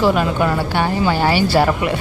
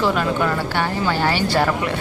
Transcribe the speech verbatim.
తీసుకోవాలనుకున్నాను కానీ మా ఆయన జరపలేదు.